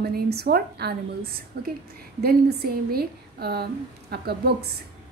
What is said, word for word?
names for animals. Okay, then in the same way um, आपका books,